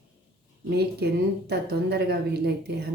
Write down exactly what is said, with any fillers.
మీకెంత తొందరగా వీలైతే